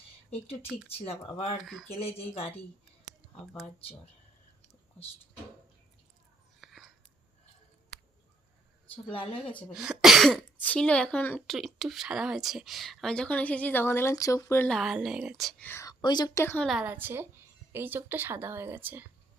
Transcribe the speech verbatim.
একটু ঠিক ছিলাম, আবার বিকেলে যেই বাড়ি আবার জ্বর, কষ্ট। চোখ লাল হয়ে গেছে ছিল, এখন একটু একটু সাদা হয়েছে। আমি যখন এসেছি তখন দেখলাম চোখ পুরো লাল হয়ে গেছে। ওই চোখটা এখন লাল আছে, এই চোখটা সাদা হয়ে গেছে।